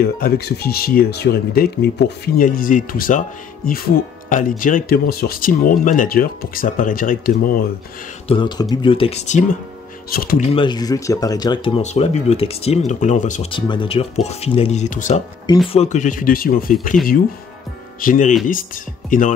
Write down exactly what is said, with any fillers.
avec ce fichier sur EmuDeck, mais pour finaliser tout ça, il faut aller directement sur SteamWorld Manager pour que ça apparaisse directement dans notre bibliothèque Steam, surtout l'image du jeu qui apparaît directement sur la bibliothèque Steam. Donc là on va sur Steam Manager pour finaliser tout ça. Une fois que je suis dessus, on fait Preview, générer liste, et normalement